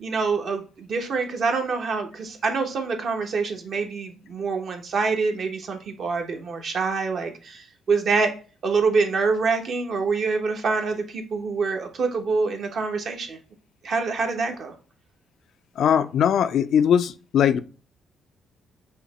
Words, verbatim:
you know, a different, because I don't know how, because I know some of the conversations may be more one-sided. Maybe some people are a bit more shy. Like, was that a little bit nerve-wracking, or were you able to find other people who were applicable in the conversation? How did how did that go? Uh, no, it, it was like